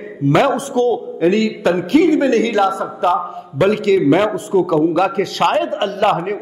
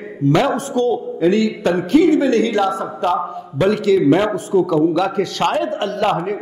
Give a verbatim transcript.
मैं उसको यानी तनकीद में नहीं ला सकता, बल्कि मैं उसको कहूंगा कि शायद अल्लाह ने